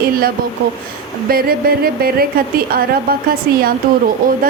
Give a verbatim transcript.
Illaboko, Bere Bere Berekati Arabakasi Yanturo, Oda